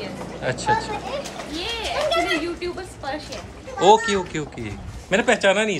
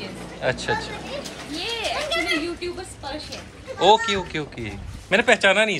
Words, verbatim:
अच्छा अच्छा, ये एक्चुअली यूट्यूबर स्पर्श है। ओके ओके ओके, मैंने पहचाना नहीं